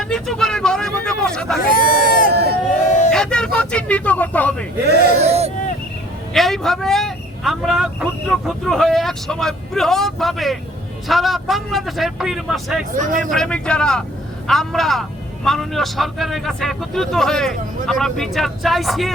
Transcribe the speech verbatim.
নিচু করে ঘরের মধ্যে বসে থাকে, এদেরকে চিহ্নিত করতে হবে। এইভাবে আমরা ক্ষুদ্র ক্ষুদ্র হয়ে এক সময় বৃহৎ ভাবে সারা বাংলাদেশের পীর মাশায়েখ সুন্নি প্রেমিক যারা আমরা মাননীয় সরকারের কাছে একত্রিত হয়ে আমরা বিচার চাইছি।